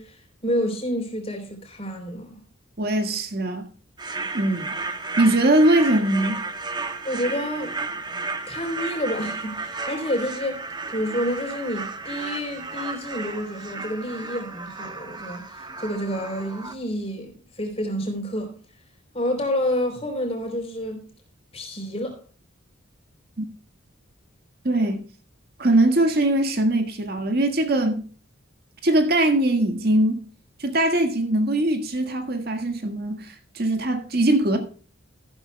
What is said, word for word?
没有兴趣再去看了。我也是，嗯，你觉得为什么呢？我觉得看腻了吧，而且就是怎么说呢，就是你第一第一季你就会觉得这个立意很好，这个这个这个意义非非常深刻，然后到了后面的话就是疲了。对，可能就是因为审美疲劳了，因为这个这个概念已经就大家已经能够预知它会发生什么，就是它已经隔